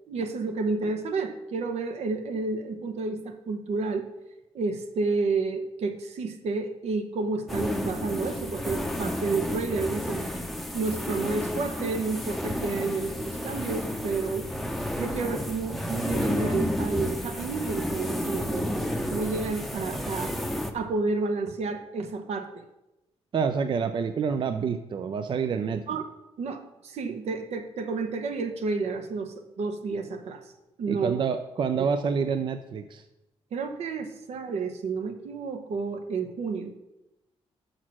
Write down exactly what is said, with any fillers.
Y eso es lo que me interesa ver. Quiero ver el, el, el punto de vista cultural este, que existe y cómo están tratando eso, porque la parte de Israel nuestro no es fuerte, no sé por qué también, pero yo quiero ver cómo a, a, a poder balancear esa parte. Ah, o sea que la película no la has visto, va a salir en Netflix. No, no sí, te, te, te comenté que vi el trailer hace dos, dos días atrás. ¿Y no, cuándo, cuándo va a salir en Netflix? Creo que sale, si no me equivoco, en junio.